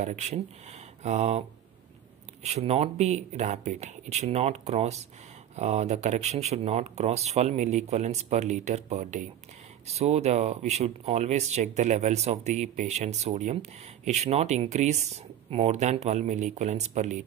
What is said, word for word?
correction uh, should not be rapid. It should not cross, uh, the correction should not cross twelve milliequivalents per liter per day. So the we should always check the levels of the patient's sodium. It should not increase more than twelve milliequivalents per liter.